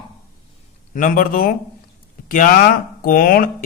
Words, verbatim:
number दो, क्या कोण